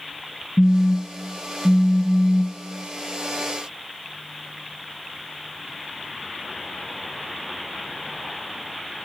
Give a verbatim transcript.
(no speech)